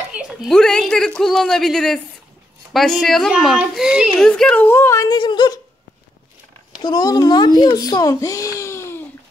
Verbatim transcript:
Bu renkleri kullanabiliriz. Başlayalım mı? Rüzgar oho anneciğim dur. Dur oğlum ne yapıyorsun?